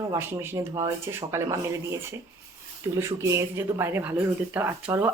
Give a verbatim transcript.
Washing মেশিনে ধোয়া হয়েছে, সকালে মা মেলে দিয়েছে, এগুলো শুকিয়ে গেছে যেহেতু বাইরে ভালোই রোদের তাপ। আর চলো